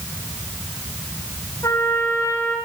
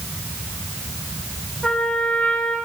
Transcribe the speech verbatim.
(no speech)